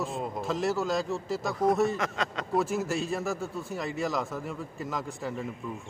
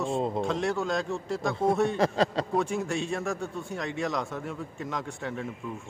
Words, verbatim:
ਥੱਲੇ ਤੋਂ ਲੈ ਕੇ ਉੱਤੇ ਤੱਕ ਉਹੀ ਕੋਚਿੰਗ ਦੇਈ ਜਾਂਦਾ ਤੇ ਤੁਸੀਂ ਆਈਡੀਆ ਲਾ ਸਕਦੇ ਹੋ ਕਿ ਕਿੰਨਾ ਕੁ ਸਟੈਂਡਰਡ ਇੰਪਰੂਵ